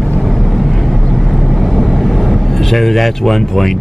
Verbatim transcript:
So that's one point